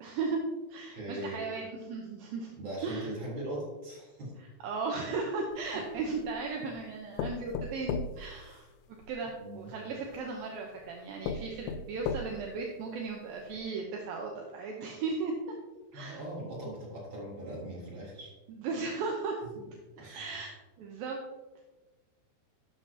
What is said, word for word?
قلت اوكي. حيوان. ده عشان انت بتحبي القطط. اه. انت عارف انا يعني عندي قطتين وكده، مم. وخلفت كذا مرة، فكان يعني في في بيوصل ان البيت ممكن يبقى فيه تسع قطط عادي. اه القطط بتبقى اكتر من البني ادمين في الاخر. بالظبط. بالظبط.